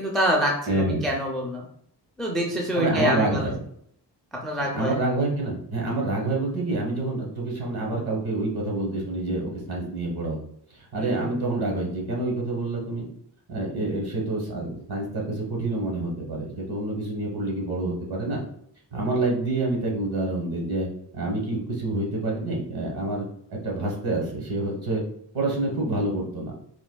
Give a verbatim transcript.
কিন্তু তারা রাগ ছিল আমি হুম। কেন বললাম। তো দিন শেষে তবে ওইটাই আমার আমি রাগ হয়। মানুষ আপনার রাগ আমার হয়? রাগ হয় কেন? হ্যাঁ, আমার রাগ হয় বলতে কি আমি যখন চোখের সামনে আবার কাউকে ওই কথা বলতে শুনি যে, "ওকে সায়েন্স নিয়ে পড়াও।" আরে হুম। আমি তখন রাগ হয় যে, "কেন এই কথা বললা তুমি? আ এ এ সে তো সা সায়েন্স তার কাছে কঠিনও মনে হতে পারে। সে তো অন্য কিছু নিয়ে পড়লে কি বড় হতে পারে না?" আমার লাইফ দিয়ে আমি তাকে উদাহরণ দেই যে, "আমি কি কিছু হইতে পারি নাই? অ্যা আমার একটা ভাস্তে আছে। সে হচ্ছে পড়াশোনায় খুব ভালো করত না।